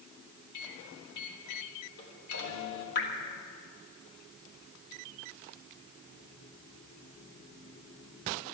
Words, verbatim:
(no speech)